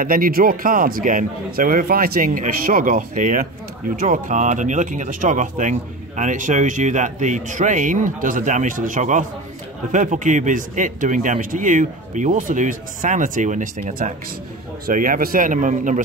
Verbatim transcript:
And then you draw cards again. So we're fighting a Shoggoth here. You draw a card and you're looking at the Shoggoth thing, and it shows you that the train does a damage to the Shoggoth. The purple cube is it doing damage to you, but you also lose sanity when this thing attacks. So you have a certain number of